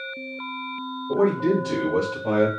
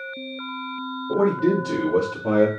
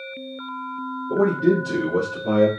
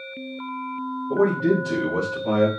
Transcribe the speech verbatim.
But what he did do was to buy a